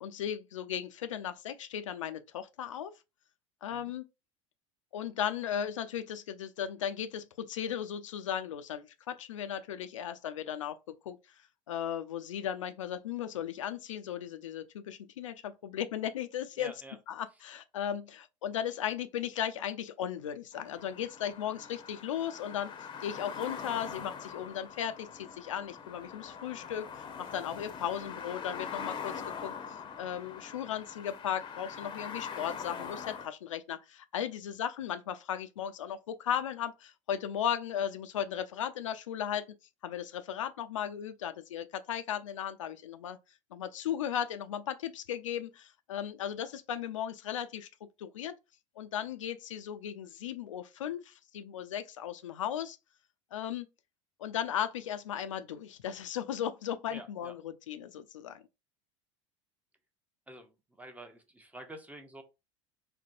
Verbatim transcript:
und sehe so gegen Viertel nach sechs steht dann meine Tochter auf. Ähm, und dann, äh, ist natürlich das ge das dann dann geht das Prozedere sozusagen los. Dann quatschen wir natürlich erst, dann wird dann auch geguckt, äh, wo sie dann manchmal sagt: „Hm, was soll ich anziehen?“ So diese diese typischen Teenagerprobleme nenne ich das Ja, jetzt ja. mal. Ähm, und dann ist eigentlich bin ich gleich eigentlich on, würde ich sagen. Also, dann geht's gleich morgens richtig los und dann gehe ich auch runter. Sie macht sich oben dann fertig, zieht sich an, ich kümmere mich ums Frühstück, mache dann auch ihr Pausenbrot, dann wird noch mal kurz geguckt, ähm, Schulranzen gepackt, brauchst du noch irgendwie Sportsachen, wo ist der Taschenrechner? All diese Sachen. Manchmal frage ich morgens auch noch Vokabeln ab. Heute Morgen, äh, sie muss heute 'n Referat in der Schule halten, haben wir das Referat noch mal geübt. Da hatte sie ihre Karteikarten in der Hand, da habe ich ihr noch mal noch mal zugehört, ihr noch mal 'n paar Tipps gegeben. Ähm, also, das ist bei mir morgens relativ strukturiert und dann geht sie so gegen sieben Uhr fünf, sieben Uhr sechs aus'm Haus, ähm, und dann atme ich erst mal einmal durch. Das ist so so so meine Ja, ja. Morgenroutine sozusagen. Also, weil weil ich ich frage deswegen so